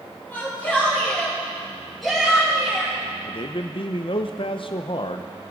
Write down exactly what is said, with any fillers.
We'll kill you! Get out here! They've been beating those bats so hard,